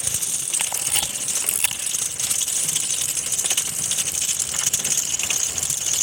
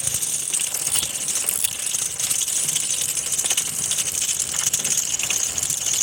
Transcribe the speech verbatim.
(no speech)